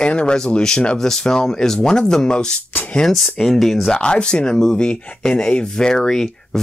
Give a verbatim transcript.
and the resolution of this film is one of the most tense endings that I've seen in a movie in a very,